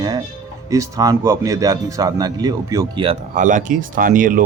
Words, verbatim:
हैं इस स्थान को अपनी आध्यात्मिक साधना के लिए उपयोग किया था। हालांकि स्थानीय लोग